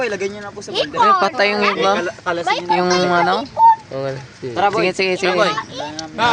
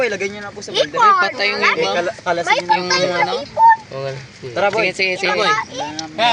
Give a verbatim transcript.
Ilagay niyo na po sa boulder. Ay, patay yung iba. Kalasin niyo yung ano. Tara boy. Sige, sige, sige.